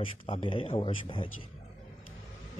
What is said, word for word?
عشب طبيعي أو عشب هادي.